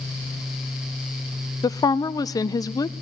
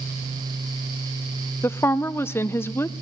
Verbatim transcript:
The farmer was in his wood